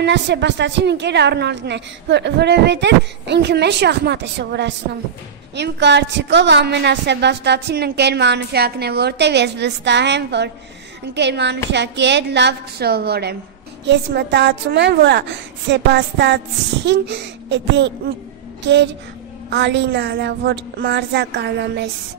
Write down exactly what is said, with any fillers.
Նա Սեբաստիացին ընկեր Արնոլդն է, որովհետև ինքը մեզ շախմատ է սովորացնում։ Իմ կարծիքով ամենասեբաստիացին ընկեր Մանուշակն է, որտեղ ես վստահ եմ, որ ընկեր Մանուշակի հետ լավ կսովորեմ։ Ես մտածում եմ, որ Սեբաստիացին ընկեր Ալինան է, որ մարզական է մեզ։